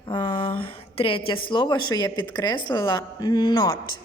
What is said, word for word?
А, третє слово, що я підкреслила, not.